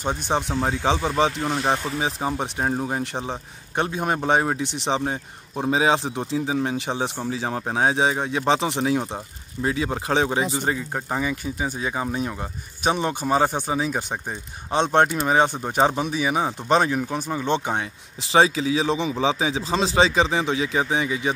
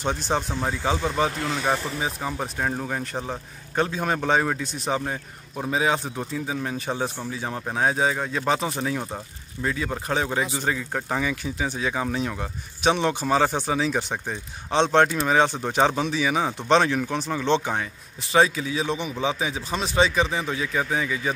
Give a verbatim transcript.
स्वाति साहब से हमारी कॉल पर बात हुई, उन्होंने कहा खुद मैं इस काम पर स्टैंड लूँगा इंशाल्लाह। कल भी हमें बुलाए हुए डीसी साहब ने और मेरे ख्याल से दो तीन दिन में इंशाल्लाह इसको अमली जामा पहनाया जाएगा। ये बातों से नहीं होता, मीडिया पर खड़े होकर एक दूसरे की टांगें खींचने से ये काम नहीं होगा। चंद लोग हमारा फैसला नहीं कर सकते। आल पार्टी में मेरे ख्याल से दो चार बंदी है ना, तो बारह यूनियन काउंसिलों के लोग कहाँ हैं? स्ट्राइक के लिए ये लोगों को बुलाते हैं, जब हम स्ट्राइक करते हैं तो ये कहते हैं कि ये